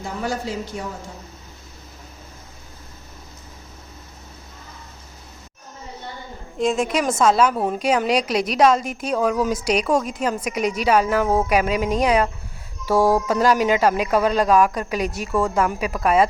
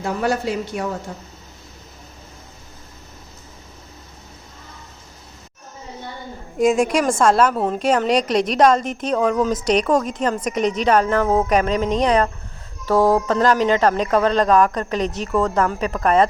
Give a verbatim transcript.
दम वाला फ्लेम किया हुआ था। ये देखिए मसाला भून के हमने कलेजी डाल दी थी और वो मिस्टेक हो गई थी हमसे कलेजी डालना, वो कैमरे में नहीं आया। तो पंद्रह मिनट हमने कवर लगा कर कलेजी को दम पे पकाया।